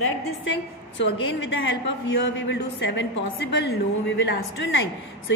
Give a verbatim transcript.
correct this thing. So again with the help of here we will do seven possible. No, we will ask to nine. So